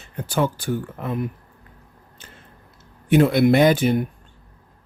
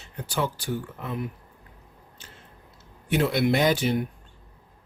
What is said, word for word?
and talk to. Um, you know, imagine